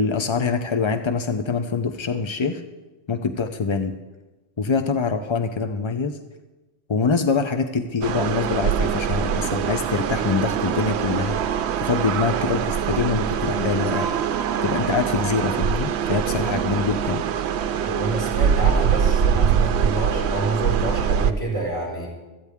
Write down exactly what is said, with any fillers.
الاسعار هناك حلوه، يعني انت مثلا بتمن فندق في شرم الشيخ ممكن تقعد في بالي، وفيها طابع روحاني كده مميز، ومناسبه بقى لحاجات كتير بقى، مناسبه لو عايز تعيش شهر مثلا، عايز ترتاح من ضغط الدنيا كلها، تفضي دماغك كده وتستجم وانت تبقى قاعد تبقى انت قاعد في جزيره، فاهمني؟ فهي بصراحه اجمل جدا. انا سمعت عنها بس ما زرتهاش او ما زرتهاش قبل كده يعني.